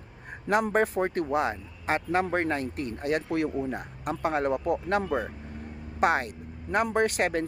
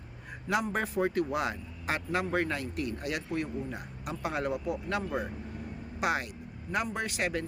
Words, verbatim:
number forty-one at number nineteen. Ayan po yung una. Ang pangalawa po, number five, number seventeen.